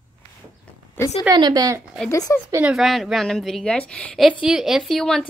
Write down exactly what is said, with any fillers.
This has been a been, this has been a random video, guys. If you if you want to